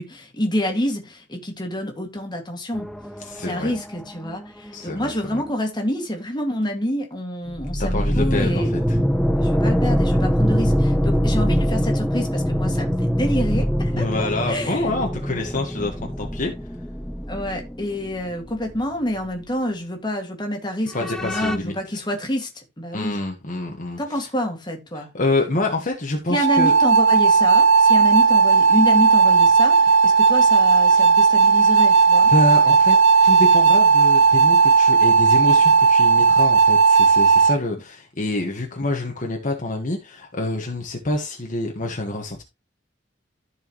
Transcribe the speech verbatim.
idéalises et qui te donnent autant d'attention. C'est C'est un vrai, risque, tu vois? c'est Donc moi, vrai, je veux c'est vraiment vrai. qu'on reste amis, c'est vraiment mon ami, on on Tu as pas s'aime envie de le beaucoup perdre, en et fait. je veux pas le perdre et je veux pas prendre de risques. Donc j'ai envie de lui faire cette surprise parce que moi, ça me fait délirer. Voilà, à fond, hein, en te connaissant, tu dois prendre ton pied. Ouais et heu, complètement, mais en même temps, je veux pas je veux pas mettre à Faut pas risque ce qu'on dépasser a les ou je veux pas qu'il limites. soit triste. Bah oui. Mmh, mmh mh. Tu en penses quoi, en fait, toi? Heu, moi, en fait, je Si pense un ami que t'a envoyé ça si un ami t'envoyait une amie t'envoyait ça, est-ce que toi ça ça te déstabiliserait, tu vois? Bah, en fait, tout dépendra de des mots que tu et des émotions que tu y mettras, en fait. C'est c'est c'est ça le et vu que moi je ne connais pas ton ami, heu, je ne sais pas s'il est moi je suis un grand senti